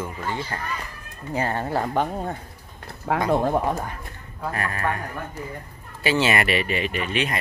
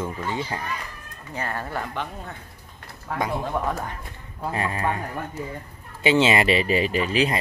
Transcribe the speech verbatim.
Đường của Lý Hạ. Nhà nó làm bán bán đồ nó bỏ lại. Bán, à, bán này bán kia. Cái nhà để để để Lý Hạ